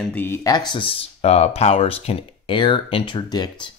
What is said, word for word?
And the Axis uh, powers can air interdict